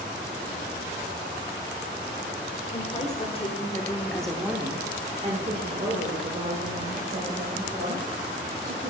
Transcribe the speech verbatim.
In place of taking the room as a warning and thinking over the role